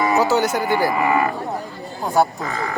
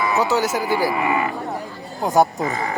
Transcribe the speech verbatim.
কত হলে ছেড়ে দিবেন? পঁচাত্তর।